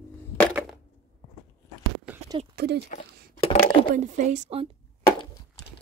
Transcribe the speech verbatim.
Just put it, open the face on.